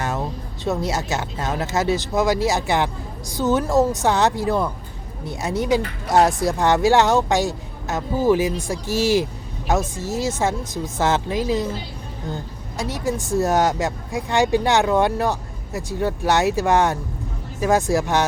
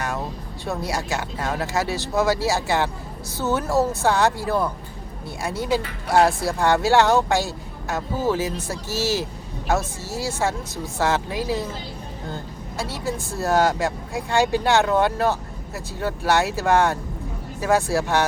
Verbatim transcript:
หนาวช่วงนี้อากาศหนาวนะคะโดยเฉพาะวันนี้อากาศศูนย์องศาพี่น้องนี่อันนี้เป็นเสื้อผ้าเวลาเขาไปผู้เล่นสกีเอาสีสันสูทสาดหน่อยนึงอันนี้เป็นเสื้อแบบคล้ายๆเป็นหน้าร้อนเนาะก็สิลดไหลแต่ว่าแต่ว่าเสื้อผ้า